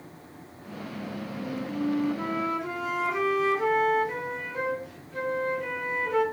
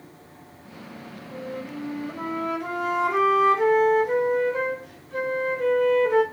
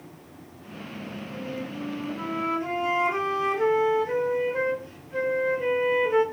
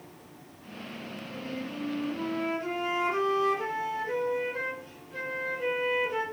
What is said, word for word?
(no speech)